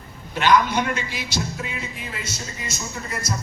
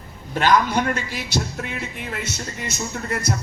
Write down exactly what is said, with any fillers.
బ్రాహ్మణుడికి, క్షత్రియుడికి, వైశ్యుడికి, శూద్రుడికి